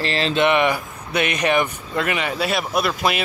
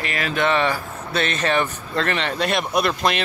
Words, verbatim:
and uh, they have they're gonna they have other plans